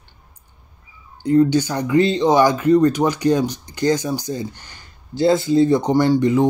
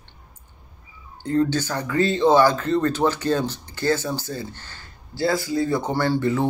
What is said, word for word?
you disagree or agree with what K S M said, just leave your comment below.